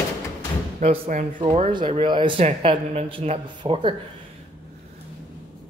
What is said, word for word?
No slam drawers. I realized I hadn't mentioned that before.